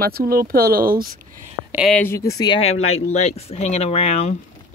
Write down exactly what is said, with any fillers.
My two little pillows. As you can see, I have like legs hanging around.